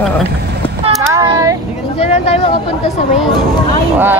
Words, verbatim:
Uh. Bye! Diyan lang tayo makapunta sa main. Wow.